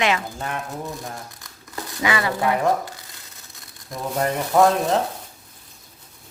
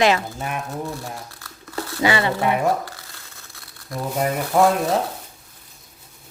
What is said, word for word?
แล้วลำหน้าพูดนะหน้าลำไปวะดูไปก็ค่อยอยู่แล้ว